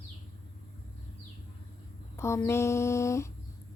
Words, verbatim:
พ่อแม่